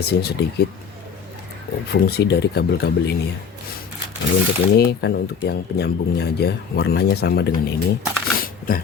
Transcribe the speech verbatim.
sedikit fungsi dari kabel-kabel ini ya. Kalau untuk ini kan untuk yang penyambungnya aja, warnanya sama dengan ini. Nah,